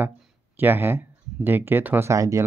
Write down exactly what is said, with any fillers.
क्या है देख के थोड़ा सा आइडिया